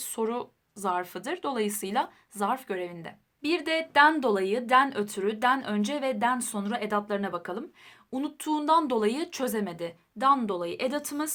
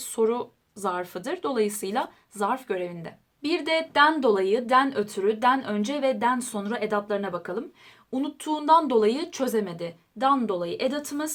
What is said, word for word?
soru zarfıdır. Dolayısıyla zarf görevinde. Bir de den dolayı, den ötürü, den önce ve den sonra edatlarına bakalım. Unuttuğundan dolayı çözemedi. Den dolayı edatımız